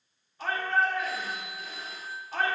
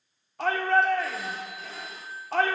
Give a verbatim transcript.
Are you ready? Are you